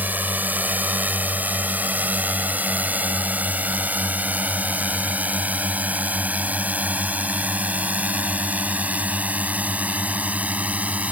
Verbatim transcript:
(no speech)